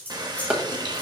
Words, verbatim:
(no speech)